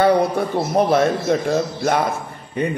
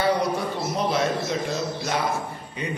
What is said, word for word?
काय होतं तो मोबाईल गटर ग्लास हे